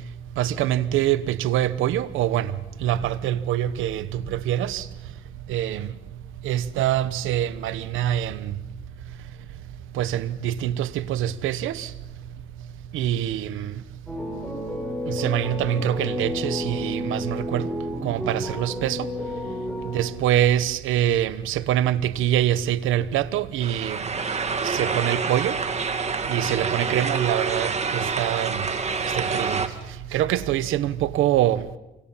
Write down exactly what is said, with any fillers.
Básicamente pechuga de pollo o bueno, la parte del pollo que tú prefieras. Eh, esta se marina en pues en distintos tipos de especias y se marina también creo que en leche si más no recuerdo, como para hacerlo espeso. Después eh, se pone mantequilla y aceite en el plato y se pone el pollo y se le pone crema. La verdad está, está increíble. Creo que estoy siendo un poco